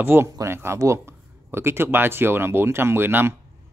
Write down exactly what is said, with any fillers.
vuông, con này khá vuông với kích thước ba chiều là bốn trăm mười lăm